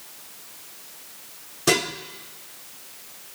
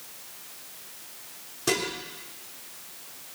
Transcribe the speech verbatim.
(no speech)